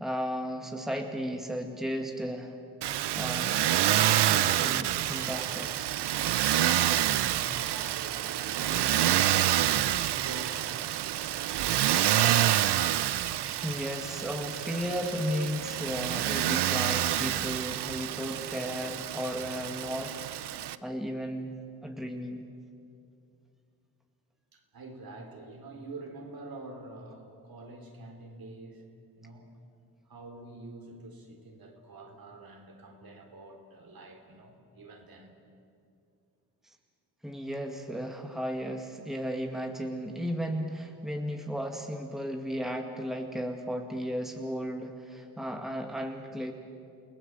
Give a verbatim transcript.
uh, society is uh, just uh, uh, in, impacted. Yes, so fear means uh, it is like people without care or uh, not uh, even uh, dreaming. Exactly. You know, you remember our uh, college canteen days, you know, how we used to sit in that corner and complain about uh, life, you know, even then. Yes, uh, yes, yeah, imagine even when it was simple, we act like a forty years old, uh, un- unclipped